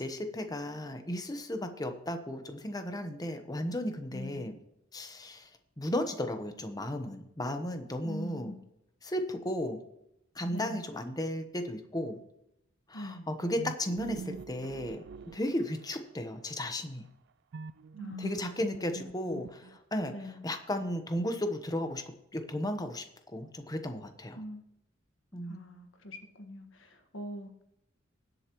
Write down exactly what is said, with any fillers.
제 실패가 있을 수밖에 없다고 좀 생각을 하는데 완전히 음. 근데 무너지더라고요 좀 마음은. 마음은 음. 너무 슬프고 감당이 네. 좀 안 될 때도 있고 어 그게 딱 직면했을 때 되게 위축돼요 제 자신이. 되게 아 작게 느껴지고 예 네. 약간 동굴 속으로 들어가고 싶고 여 도망가고 싶고 좀 그랬던 것 같아요. 음. 음. 아 그러셨군요. 어